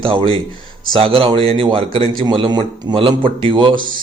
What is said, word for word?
आवळे, सागर आवळे यांनी वारकऱ्यांची मलम मलमपट्टी व